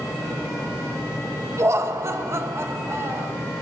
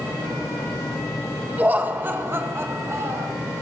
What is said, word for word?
(no speech)